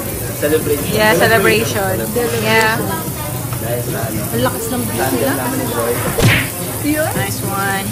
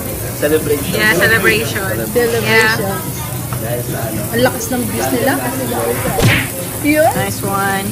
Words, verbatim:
Celebration. Yeah, celebration. Celebration. Yeah. Nice, ano. Ang lakas ng views nila. Nice one.